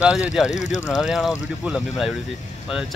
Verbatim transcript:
सारे दिहाड़ी वीडियो बना रहे हैं वीडियो भुल्लम भी बनाई ओड़ी सी पर